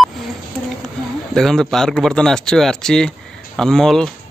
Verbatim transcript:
देखो पार्क बर्तमान आसचु आर्ची अनमोल